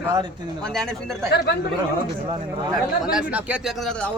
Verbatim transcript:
ಒಂದ್ ಎರಡು ನಿಮಿಷ ಇರ್ತಾರೆ ನಾವು ಕೇಳ್ತೀವಿ ಯಾಕಂದ್ರೆ